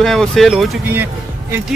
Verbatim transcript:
हैं वो सेल हो चुकी हैं।